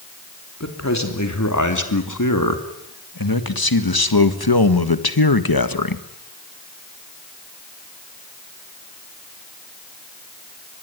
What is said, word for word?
But presently her eyes grew clearer, and I could see the slow film of a tear gathering.